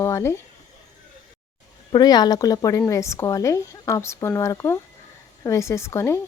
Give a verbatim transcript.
వేసుకోవాలి. ఇప్పుడు యాలకుల పొడిని వేసుకోవాలి, హాఫ్ స్పూన్ వరకు వేసేసుకొని